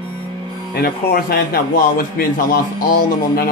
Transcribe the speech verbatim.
And of course, I hit that wall, which means I lost all the momentum.